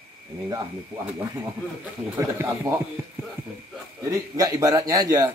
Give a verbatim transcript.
Ini enggak ahli puah ya mau. Udah kapok. Jadi enggak ibaratnya aja.